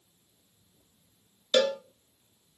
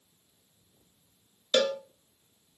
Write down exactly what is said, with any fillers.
(no speech)